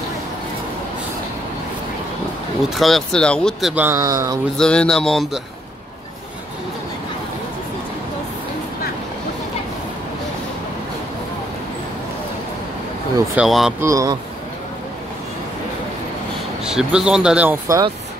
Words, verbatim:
Vous traversez la route, et ben vous avez une amende. Je vais vous faire voir un peu, hein. J'ai besoin d'aller en face.